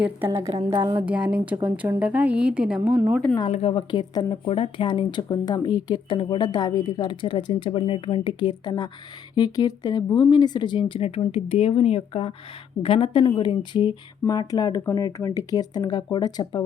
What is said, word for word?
కీర్తనల గ్రంథాలను ధ్యానించుకొంచుండగా ఈ దినము నూట నాలుగవ కీర్తనను కూడా ధ్యానించుకుందాం. ఈ కీర్తన కూడా దావీదు గారిచే రచించబడినటువంటి కీర్తన. ఈ కీర్తన భూమిని సృజించినటువంటి దేవుని యొక్క ఘనతను గురించి మాట్లాడుకునేటువంటి కీర్తనగా కూడా చెప్పవచ్చు.